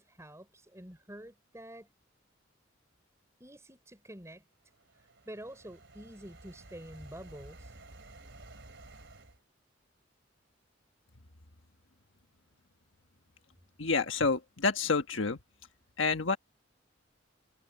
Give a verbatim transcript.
helps and hurt that easy to connect, but also easy to stay in bubbles. Yeah, so that's so true. And what